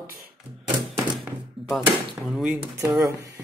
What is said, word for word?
But one winter